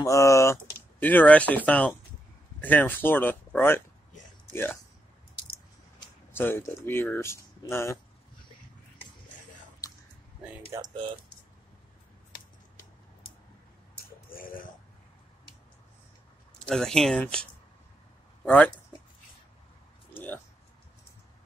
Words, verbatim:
Uh, these are actually found here in Florida, right? Yeah. Yeah. So the viewers know. And got the. That out. There's a hinge, right? Yeah.